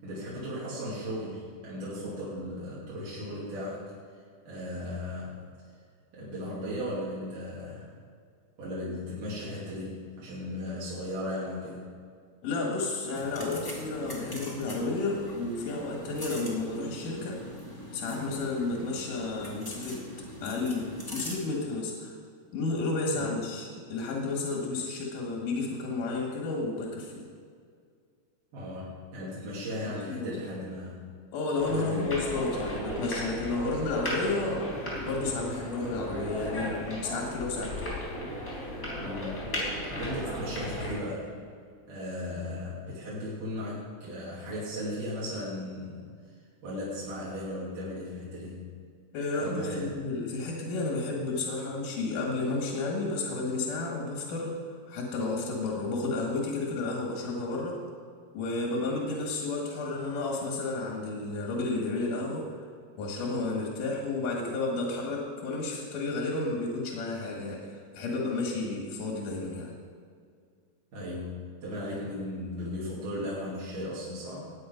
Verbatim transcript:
انت بتحب تروح اصلا الشغل؟ يعني انت بتفضل آه، تروح الشغل بتاعك آه، بالعربية، ولا بت ولا بتتمشى الحتة دي عشان آه، صغيرة يعني وكده؟ لا بص، انا اوقات كتيرة بحب اروح بالعربية، وفي اوقات تانية لما بروح الشركة ساعات مثلا بتمشى مسافة اقل مسافة متر مثلا، نو- ربع ساعة مشي لحد مثلا اتوبيس الشركة بيجي في مكان معين كده وبركب فيه. اه، يعني بتتمشيها يعني في الحتة دي لحد ما. اه لو انا هروح مواصلات يعني بتمشى، لكن لو هروح بالعربية برضه ساعات بحب اروح بالعربية يعني ساعات كده وساعات كده. اه، يعني انت بتتمشى في كده بقى، آه بتحب تكون معاك آه، حاجة تتسلى فيها مثلا، ولا بتسمع أغاني، ولا بتعمل إيه في الحتة دي؟ آه، وأنت بص، ماشي. في في الحتة دي أنا بحب بصراحة أمشي. قبل ما أمشي يعني بصحى بدري ساعة وبفطر، حتى لو هفطر بره وباخد قهوتي، كده كده القهوة بشربها بره. وببقى مدي لنفسي وقت حر إن أنا أقف مثلا عند الراجل اللي بيعمل لي القهوة وأشربها وأنا مرتاح، وبعد كده ببدأ أتحرك. وأنا ماشي في الطريق غالبا ما بيكونش معايا حاجة يعني، بحب أبقى ماشي فاضي دايما يعني. أيوه، تمام عليك، من من اللي بيفضلوا القهوة عن الشاي أصلا، صح؟